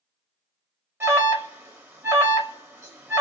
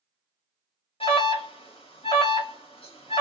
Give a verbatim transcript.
(no speech)